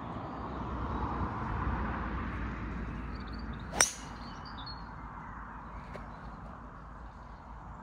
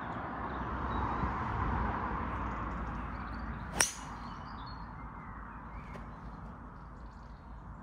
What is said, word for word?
(no speech)